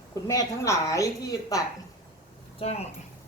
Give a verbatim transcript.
คุณแม่ทั้งหลายที่ตัดช่าง